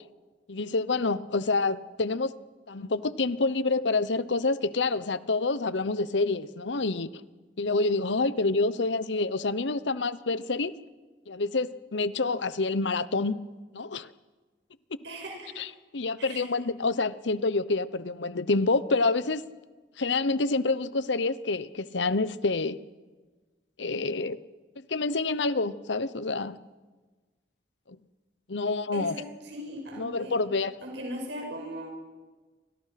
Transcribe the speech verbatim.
Y dices, bueno, o sea, tenemos tan poco tiempo libre para hacer cosas que, claro, o sea, todos hablamos de series, ¿no? Y, y luego yo digo, ay, pero yo soy así de, o sea, a mí me gusta más ver series y a veces me echo así el maratón, ¿no? Y ya perdí un buen de, o sea, siento yo que ya perdí un buen de tiempo, pero a veces, generalmente siempre busco series que, que sean, este, eh, pues que me enseñen algo, ¿sabes? O sea, no, Exacto, sí, no ver por aunque, ver. aunque no sea como